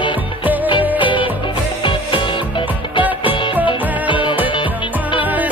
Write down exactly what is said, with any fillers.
(no speech)